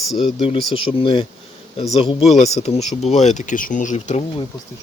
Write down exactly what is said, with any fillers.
Дивлюся, щоб не загубилася, тому що буває таке, що може і в траву випасти.